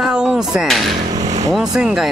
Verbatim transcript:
温泉温泉街